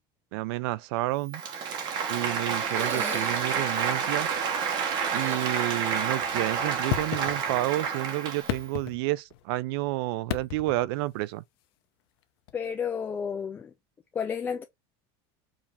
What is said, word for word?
Me amenazaron y me dijeron que firme mi renuncia y no quieren cumplir con ningún pago, siendo que yo tengo diez años de antigüedad en la empresa. Pero, ¿cuál es la, ant-